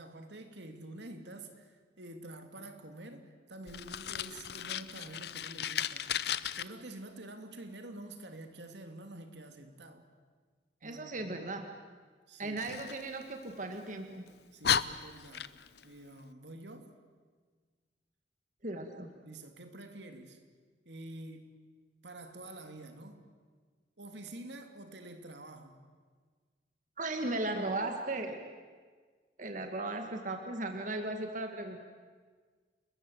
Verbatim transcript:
Aparte de que tú necesitas eh, trabajar para comer, también es bueno trabajar lo que uno le gusta. Yo creo que si uno tuviera mucho dinero, uno buscaría qué hacer, uno no se queda sentado. Eso sí es verdad. Sí. Ahí nadie no tiene lo que ocupar el tiempo. Sí, sí, um, ¿voy yo? Cierto. Listo, ¿qué prefieres? Eh, para toda la vida, ¿no? ¿Oficina o teletrabajo? Ay, me la robaste. Me la robaste, estaba pensando en algo así para preguntar.